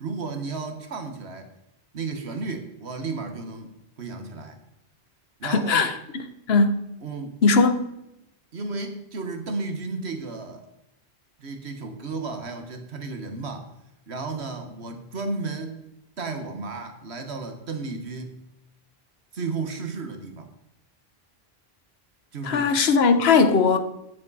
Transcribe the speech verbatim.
如果你要唱起来，那个旋律我立马就能回想起来。然后，嗯，嗯，你说。因为就是邓丽君这个这这首歌吧，还有这他这个人吧，然后呢，我专门带我妈来到了邓丽君最后逝世的地方，就是他是在泰国